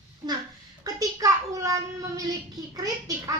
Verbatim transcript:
Nah, ketika Ulan memiliki kritik